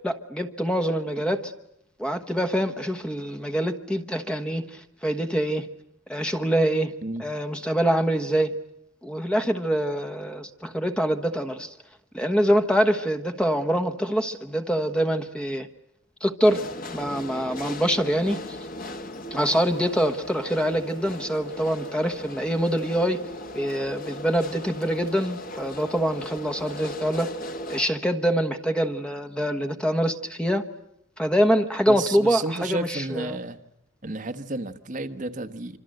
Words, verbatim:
لا، جبت معظم المجالات، وقعدت بقى فاهم اشوف المجالات دي بتحكي عن ايه، فايدتها ايه، آه، شغلها ايه، مم. آه، مستقبلها عامل ازاي. وفي الاخر آه، استقريت على الداتا اناليست. لان زي ما انت عارف الداتا عمرها ما بتخلص، الداتا دايما في تكتر مع مع مع البشر يعني. اسعار الداتا الفتره الاخيره عاليه جدا، بسبب طبعا انت عارف ان اي موديل اي اي بيتبنى بداتا كبيره جدا، فده طبعا خلى اسعار الداتا تعلى. الشركات دايما محتاجه الداتا اناليست فيها، فدايما حاجه بس بس مطلوبه، انت حاجه شايف مش. ان ان حته انك تلاقي الداتا دي